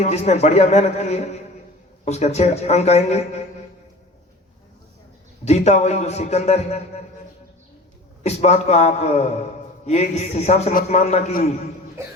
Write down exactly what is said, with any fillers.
जिसने बढ़िया मेहनत की है उसके अच्छे अंक आएंगे। जीता वही जो सिकंदर है। इस बात को आप ये इस हिसाब से मत मानना कि